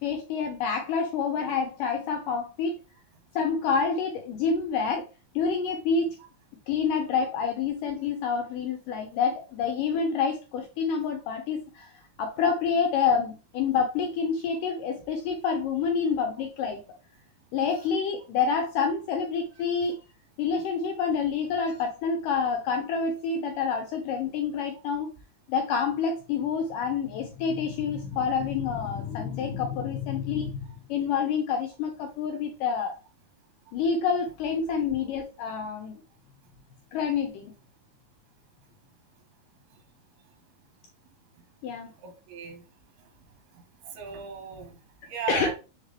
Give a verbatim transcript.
faced a backlash over her choice of outfit. Some called it gym wear during a beach cleanup drive. I recently saw reels like that. The event raised question about what is appropriate um, in public initiative, especially for women in public life. Lately, there are some celebrity relationship and a legal or personal co- controversy that are also trending right now. The complex divorce and estate issues following uh, Sanjay Kapoor recently involving Karishma Kapoor with uh, legal claims and media um, scrutiny. Yeah. Okay. So, yeah.